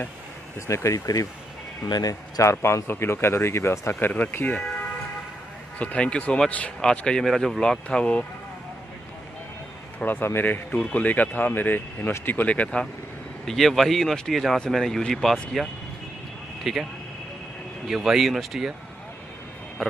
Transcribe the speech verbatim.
इसमें करीब करीब मैंने चार पाँच सौ किलो कैलोरी की व्यवस्था कर रखी है। So thank you so much. आज का ये मेरा जो व्लॉग था वो थोड़ा सा मेरे टूर को लेकर था, मेरे यूनिवर्सिटी को लेकर था। तो ये वही यूनिवर्सिटी है जहाँ से मैंने यूजी पास किया, ठीक है, ये वही यूनिवर्सिटी है।